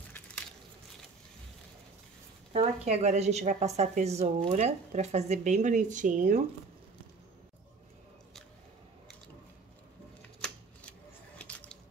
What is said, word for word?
Então, aqui agora a gente vai passar a tesoura pra fazer bem bonitinho.